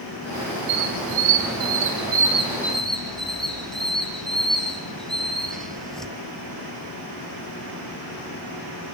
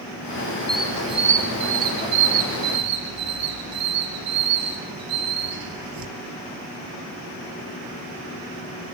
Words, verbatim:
(no speech)